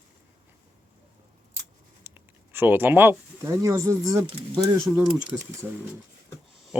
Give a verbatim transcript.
Що, от ламав? Та ні, ось береш до ручка спеціально.